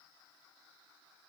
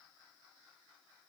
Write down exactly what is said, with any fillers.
(no speech)